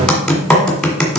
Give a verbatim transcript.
(no speech)